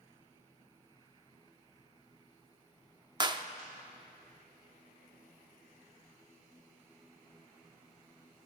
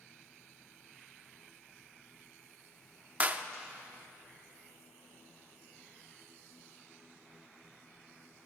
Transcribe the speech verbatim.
(no speech)